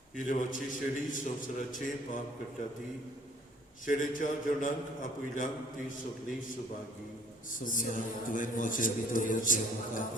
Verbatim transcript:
Irochi sheri sosrache pap katati, sherecha jonang apuilang ti sotli subagi. Sumya tuwe moche bitoyo che maka